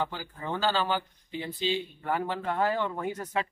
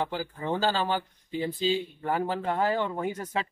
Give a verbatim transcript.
यहाँ पर घरौंदा नामक टीएमसी प्लान बन रहा है और वहीं से सट